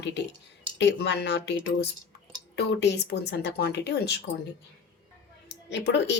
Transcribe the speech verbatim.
Quantity tea one or tea two two tea spoons అంత quantity ఉంచుకోండి. ఇప్పుడు ఈ